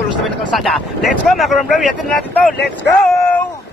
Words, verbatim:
Lulus namin ng kalsada. Let's go mga karamdaw. Yatin natin to. Let's go!